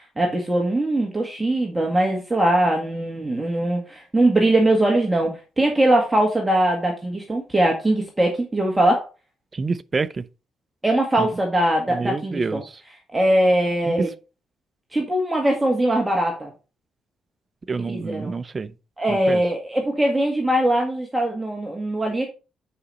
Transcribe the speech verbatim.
Aí a pessoa, hum, Toshiba, mas sei lá, n- não, não brilha meus olhos não. Tem aquela falsa da, da Kingston, que é a King Spec, já ouviu falar? King Spec? É uma falsa da, da, da Meu Kingston. Deus. King- É tipo uma versãozinha mais barata Eu que não, fizeram. não sei. Não conheço. É, é porque vende mais lá nos Estados, no, no, no Ali,